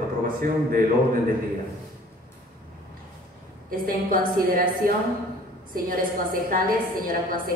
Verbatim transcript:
Aprobación del orden del día. Está en consideración, señores concejales, señora concejal.